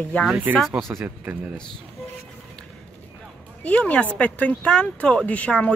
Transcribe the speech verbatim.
Che risposta si attende adesso? Io mi aspetto intanto, diciamo,